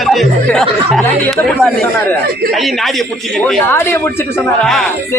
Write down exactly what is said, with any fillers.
நாடிய புடிச்சிட்டு சொன்னாரா?